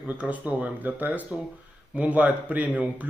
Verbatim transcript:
використовуємо для тесту Moonlight Premium Plus.